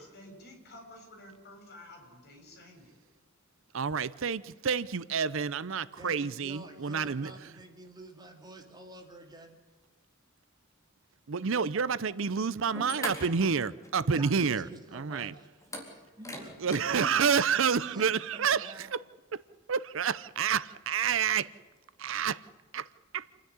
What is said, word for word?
They did cover for their first album. They sang it. All right, thank you, thank you, Evan. I'm not crazy. No, well, not in. Make me lose my voice all over again. Well, you know what? You're about to make me lose my mind up in here. Up in here. All right.